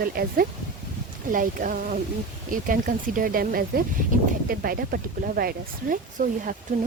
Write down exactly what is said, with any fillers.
as a like uh, you can consider them as a infected by the particular virus, right? So you have to know